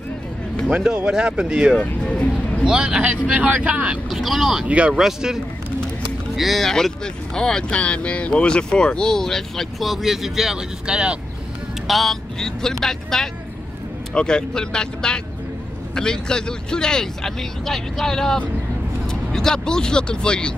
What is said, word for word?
Wendell, what happened to you? What? I had to spend a hard time. What's going on? You got arrested? Yeah, I what had to spend a hard time, man. What was it for? Whoa, that's like twelve years in jail. I just got out. Um, you put him back to back? Okay. You put him back to back? I mean, because it was two days. I mean, you got, you got, um, you got Boots looking for you.